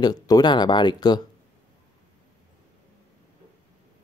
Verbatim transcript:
được tối đa là ba địch cơ.